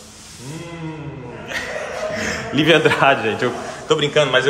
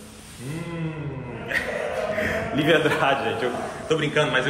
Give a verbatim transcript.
Hum. Lívia Andrade, gente. Eu tô brincando, mas eu